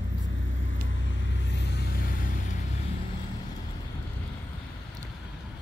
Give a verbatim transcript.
(no speech)